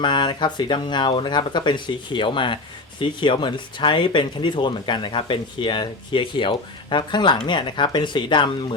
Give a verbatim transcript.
มานะครับสีดำเงานะครับแล้วก็เป็นสีเขียวมาสีเขียวเหมือนใช้เป็นแคนดี้โทนเหมือนกันนะครับเป็นเคลียร์เคลียร์เขียวนะครับข้างหลังเนี่ยนะครับเป็นสีดำ